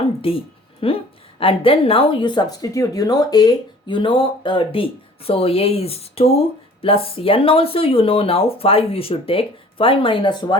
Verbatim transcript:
D. Hmm? And then now you substitute, you know A, you know uh, D. So A is two plus N also you know now, five you should take. five minus one